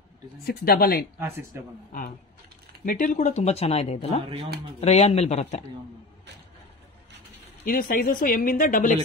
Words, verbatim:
six double nine six double nine material ಕೂಡ ತುಂಬಾ ಚೆನ್ನಾಗಿದೆ ಇದಲ್ಲ ರೇಯಾನ್ ಮೇಲೆ ಬರುತ್ತೆ ಇದು ಸೈಜಸ್ ಎಂ ಇಂದ ಡಬಲ್